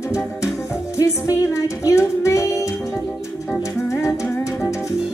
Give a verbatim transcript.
Kiss me like you've made forever.